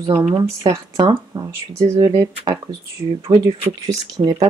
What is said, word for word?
vous en montre certains. Alors, je suis désolée à cause du bruit du focus qui n'est pas